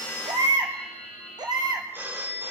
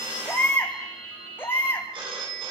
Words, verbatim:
(no speech)